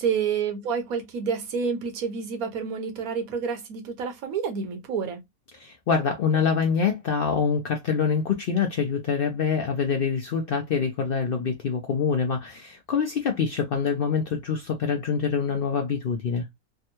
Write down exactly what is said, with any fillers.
Se vuoi qualche idea semplice visiva per monitorare i progressi di tutta la famiglia, dimmi pure. Guarda, una lavagnetta o un cartellone in cucina ci aiuterebbe a vedere i risultati e ricordare l'obiettivo comune, ma come si capisce quando è il momento giusto per aggiungere una nuova abitudine?